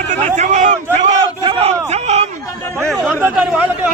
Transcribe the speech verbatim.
శవం శవం శవం శవం